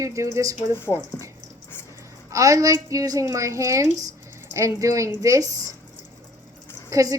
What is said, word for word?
to do this with a fork. I like using my hands and doing this because